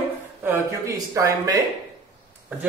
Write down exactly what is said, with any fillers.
क्योंकि इस टाइम में जो